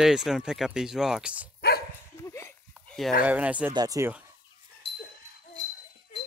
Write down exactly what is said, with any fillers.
He's gonna pick up these rocks. Yeah, right when I said that too.